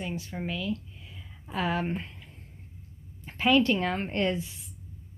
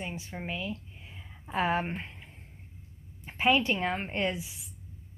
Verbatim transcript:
things for me. Um, painting them is